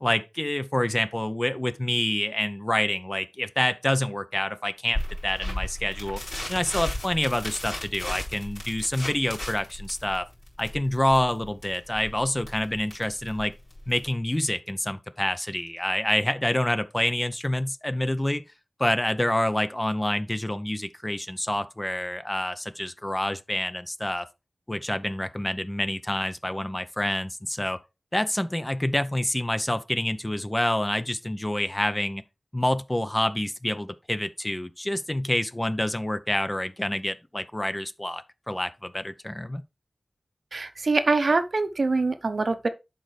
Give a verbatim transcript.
Like, eh, for example, with, with me and writing, like if that doesn't work out, if I can't fit that into my schedule, then I still have plenty of other stuff to do. I can do some video production stuff. I can draw a little bit. I've also kind of been interested in like making music in some capacity. I I, ha- I don't know how to play any instruments, admittedly, but uh, there are like online digital music creation software uh, such as GarageBand and stuff, which I've been recommended many times by one of my friends. And so that's something I could definitely see myself getting into as well. And I just enjoy having multiple hobbies to be able to pivot to just in case one doesn't work out or I gonna get like writer's block, for lack of a better term. See, I have been doing a little bit